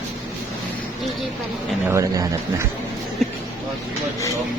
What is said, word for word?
Gigi pa rin. Yan, wala naghahanap na.